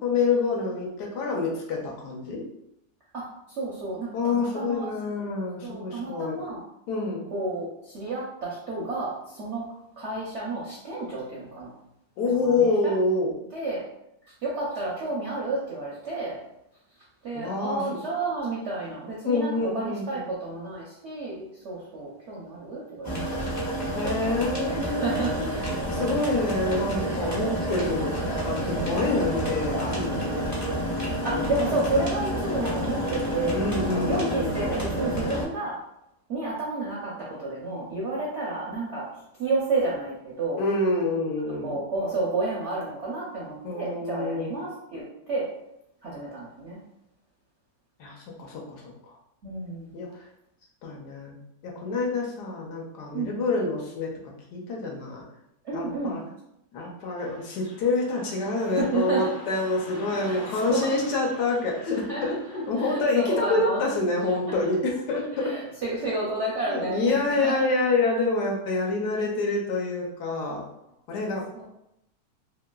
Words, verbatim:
メルボルン行ってから見つけた感じ？あ、そうそう、なんかたああ、すごいまたま、ね。すそう、たまたごいすごい。ま、うん。こう、知り合った人が、その会社の支店長っていうのかな、おマネージャーお。で、よかったら興味あるって言われて、で、ああ、じああ、すゃあ、みたいな。別うんになんかバカにしたいうんこともないし、そうそう、興味あるって言われて。うん。へえ。すごいね。なんか思ってるよりなんかすごいね、経歴。あ、でもそう、それはいつも思ってうて、予期んしてないです。その自分が、に頭のなかったことでも、言われたら、なんか引き寄せじゃないけど、うん。うん。こう、こうそう、ご縁もあるのかなって思っうて、じゃあやりん。ますって言って始めたんだよね。いや、そっかそっかそっか。うん。いや、そうだよね。いや、この間さ、なんかメルうん。ボルンのおすすめとか聞いたじゃない。うんうん。やっぱ、やっぱ知ってる人は違うよねと思って、もうすごいもう感そう、心しちゃったわけ。もう本当に行きたくそう、あの、なったしね、本当に。し仕事だからいね。やいやいやいや、でもやっぱやり慣れてるというか、これがそう。